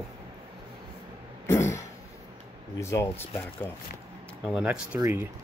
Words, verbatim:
results back up. Now the next three